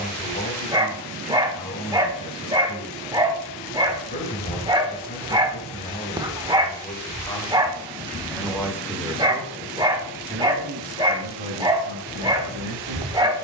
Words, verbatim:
Analyze for their sources, and all these things I will come to in